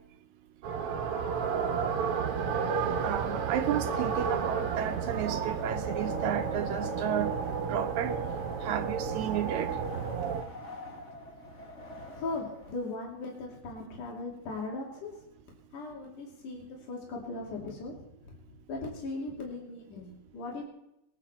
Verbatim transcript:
Uh, I was thinking about that Sun Street by series that uh, just uh, dropped. Have you seen it yet? Oh, the one with the time travel paradoxes? I have only seen the first couple of episodes, but it's really pulling me in. What did